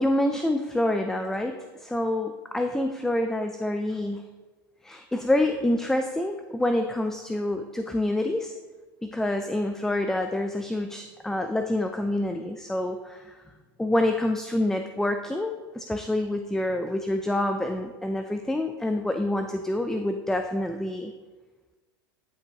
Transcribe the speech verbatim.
You mentioned Florida, right? So I think Florida is very it's very interesting when it comes to to communities because in Florida there's a huge uh, Latino community. So when it comes to networking, especially with your with your job and and everything and what you want to do, it would definitely